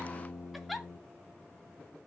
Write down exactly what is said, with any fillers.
(no speech)